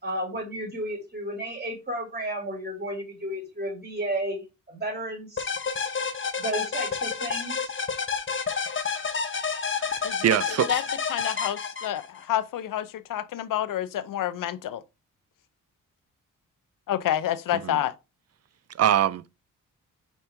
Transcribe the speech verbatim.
uh, whether you're doing it through an A A program or you're going to be doing it through a V A, a veterans, those types of things. Is, Yeah. is So that the kind of house, the halfway house you're talking about, or is it more of mental? Okay, that's what I mhm. thought. um,